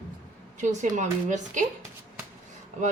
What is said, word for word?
చూసే మా వ్యూవర్స్కి